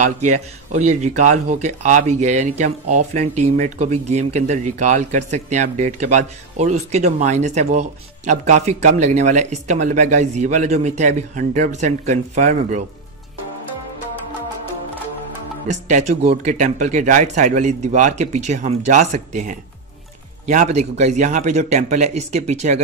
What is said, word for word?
किया है और ये रिकॉल होके आ भी गया, यानी कि हम ऑफलाइन टीममेट को भी गेम के अंदर रिकॉल कर सकते हैं अपडेट के बाद, और उसके जो माइनस है वो अब काफ़ी कम लगने वाला है। इसका मतलब है गाइस ये वाला जो मिथ है अभी हंड्रेड परसेंट कन्फर्म है ब्रो। स्टैचू गॉड के टेंपल के राइट साइड वाली दीवार के पीछे हम जा सकते हैं। यहाँ पे देखो गाइस, यहाँ पे जो टेंपल है इसके पीछे अगर